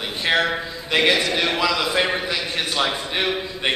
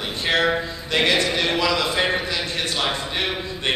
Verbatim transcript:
care. They get to do one of the favorite things kids like to do. They